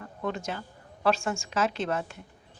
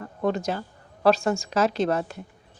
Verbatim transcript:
ऊर्जा और संस्कार की बात है।